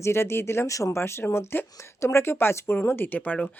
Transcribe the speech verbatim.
জিরা দিয়ে দিলাম সোমবাসের মধ্যে, তোমরা কেউ পাঁচ ফোড়নও দিতে পারো।